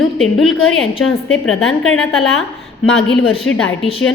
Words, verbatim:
तेंडुलकर यांच्या हस्ते प्रदान करण्यात आला. मागील वर्षी डायटिशियन